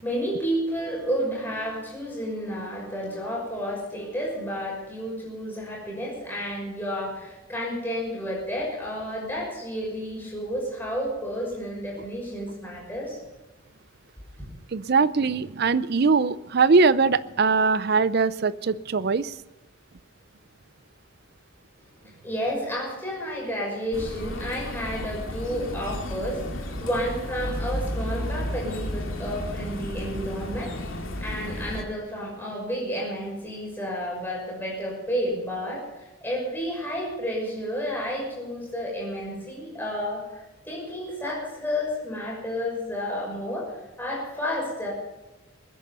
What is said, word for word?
Many people would have chosen uh, the job for status, but you choose happiness and you're content with it. Uh, that really shows how personal definitions matters. Exactly. And you, have you ever uh, had uh, such a choice? Yes, after my graduation, I had a few offers, one from a small company with a friendly environment, and another from a big M N Cs uh, with a better pay. But every high pressure, I choose the M N C, uh, thinking success matters uh, more at first.